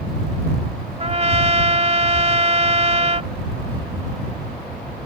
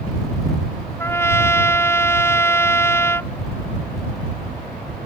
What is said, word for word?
(no speech)